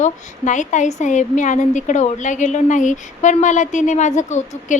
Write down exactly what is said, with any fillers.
नाही ताईसाहेब, मी आनंदीकडे ओढला गेलो नाही, पण मला तिने माझं कौतुक केलं